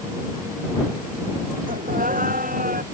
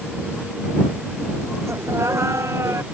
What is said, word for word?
(no speech)